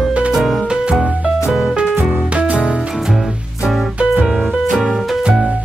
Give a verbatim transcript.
(no speech)